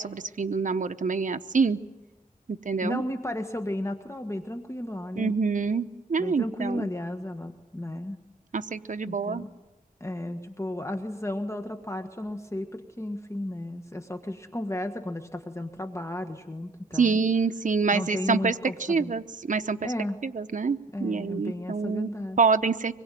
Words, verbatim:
sobre esse fim do namoro também é assim, entendeu? Não me pareceu bem natural, bem tranquilo, olha. Uhum. Ah, bem tranquilo, então. aliás, ela, né? Aceitou de boa. Então, é, tipo, a visão da outra parte eu não sei, porque, enfim, né? É só o que a gente conversa quando a gente tá fazendo trabalho junto. Então, sim, sim, mas são perspectivas. Mas são perspectivas, é, né? É, e aí, bem então, essa verdade. Podem ser